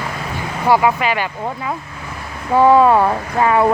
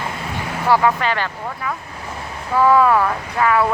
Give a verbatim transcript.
คอกาแฟแบบโอ๊ตเนาะก็จะ